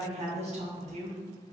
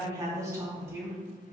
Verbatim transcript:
I've had this talk with you.